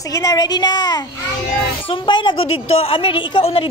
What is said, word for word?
Sige na, ready na. Sumpay na ko dito. Amir, ikaw una dito.